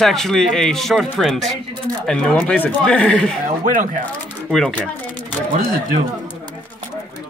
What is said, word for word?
actually a short print, and no one plays it. uh, we don't care. We don't care. What does it do?